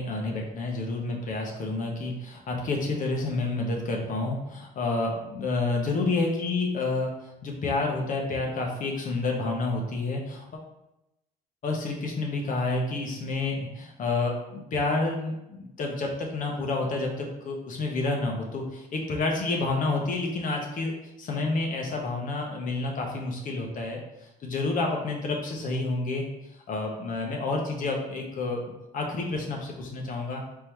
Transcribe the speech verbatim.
आने घटनाएँ ज़रूर मैं प्रयास करूँगा कि आपकी अच्छी तरह से मैं मदद कर पाऊँ। अ अ, ज़रूर ये है कि अ, जो प्यार होता है, प्यार काफ़ी एक सुंदर भावना होती है और श्री कृष्ण ने भी कहा है कि इसमें अ, प्यार तब जब तक ना पूरा होता है, जब तक उसमें विरह ना हो। तो एक प्रकार से ये भावना होती है, लेकिन आज के समय में ऐसा भावना मिलना काफ़ी मुश्किल होता है। तो ज़रूर आप अपने तरफ से सही होंगे। अ, मैं मैं और चीज़ें अब एक आखिरी प्रश्न आपसे पूछना चाहूँगा